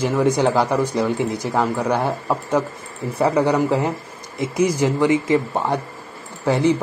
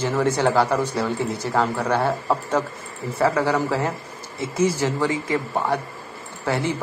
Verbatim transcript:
जनवरी से लगातार उस लेवल के नीचे काम कर रहा है अब तक। इनफैक्ट अगर हम कहें इक्कीस जनवरी के बाद पहली